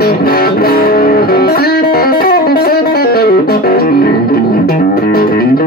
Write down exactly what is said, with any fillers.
(no speech)